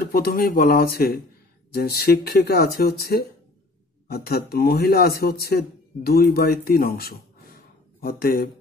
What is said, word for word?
প্রথমেই বলা আছে যে শিক্ষিকা আছে হচ্ছে অর্থাৎ মহিলা আছে হচ্ছে দুই বাই তিন অংশ, অতএব